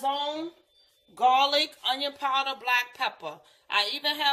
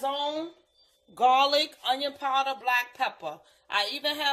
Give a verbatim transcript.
bone, garlic, onion powder, black pepper. I even have